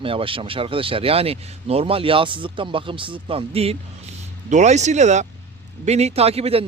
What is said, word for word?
başlamış arkadaşlar. Yani normal yağsızlıktan, bakımsızlıktan değil. Dolayısıyla da beni takip eden